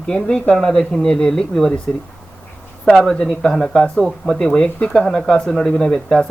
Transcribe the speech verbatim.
ಕೇಂದ್ರೀಕರಣದ ಹಿನ್ನೆಲೆಯಲ್ಲಿ ವಿವರಿಸಿರಿ. ಸಾರ್ವಜನಿಕ ಹಣಕಾಸು ಮತ್ತು ವೈಯಕ್ತಿಕ ಹಣಕಾಸು ನಡುವಿನ ವ್ಯತ್ಯಾಸ